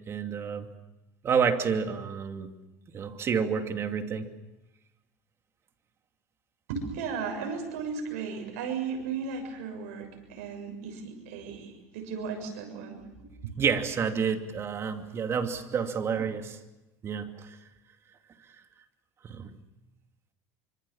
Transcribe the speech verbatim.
and uh, I like to um, you know see her work and everything. Yes, I did. Um, yeah, that was that was hilarious. Yeah. Um,